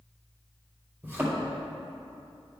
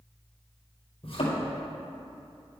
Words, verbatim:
(no speech)